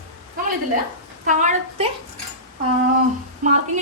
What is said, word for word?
നമ്മളിതിൽ താഴത്തെ മാർക്കിംഗ്